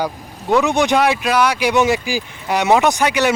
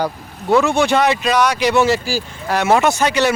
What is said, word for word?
গরু বোঝাই ট্রাক এবং একটি মোটরসাইকেলের